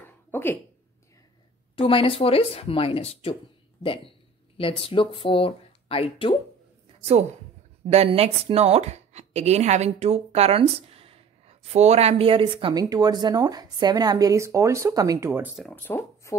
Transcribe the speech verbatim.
Okay. two minus four is minus two. Then let's look for I two. So the next node, again having two currents, four ampere is coming towards the node, seven ampere is also coming towards the node. So four